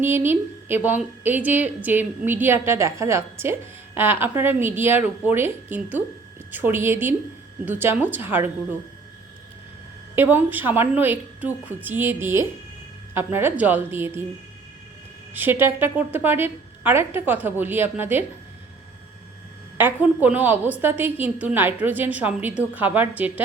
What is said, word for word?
নিয়ে নিন এবং এই যে যে মিডিয়াটা দেখা যাচ্ছে আপনারা মিডিয়ার উপরে কিন্তু ছড়িয়ে দিন দু চামচ হাড় গুঁড়ো এবং সামান্য একটু খুঁচিয়ে দিয়ে আপনারা জল দিয়ে দিন। সেটা একটা করতে পারেন। আর একটা কথা বলি আপনাদের, এখন কোনো অবস্থাতেই কিন্তু নাইট্রোজেন সমৃদ্ধ খাবার যেটা